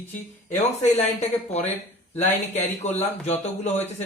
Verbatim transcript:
দিচ্ছি এবং সেই লাইনটাকে পরের লাইনে ক্যারি করলাম, যতগুলো হয়েছে